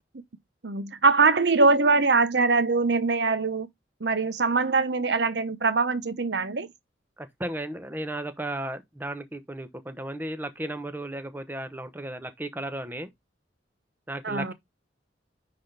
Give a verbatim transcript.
హ్మ్. ఆ పాట మీ రోజువారీ ఆచారాలు, నిర్ణయాలు మరియు సంబంధాల మీద ఎలాంటి ప్రభావం చూపిందా అండి? ఖచ్చితంగా. ఎందుకంటే నేను అదొక దానికి కొన్ని ఇప్పుడు కొంతమంది లక్కీ నంబరు లేకపోతే అట్లా ఉంటది గదా! లక్కీ కలరు అని. నాకు ఆ! లక్కీ